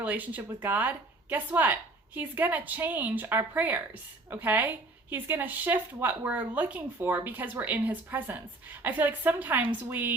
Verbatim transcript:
relationship with God, guess what? He's going to change our prayers, okay? He's going to shift what we're looking for because we're in his presence. I feel like sometimes we